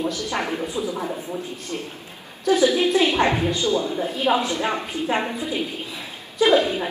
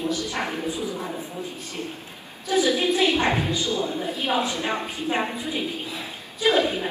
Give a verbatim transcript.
模式下的一个数字化的服务体系。这实际这一块屏是我们的医疗质量评价跟促进屏，这个屏呢。